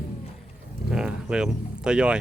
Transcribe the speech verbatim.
เริ่มทยอย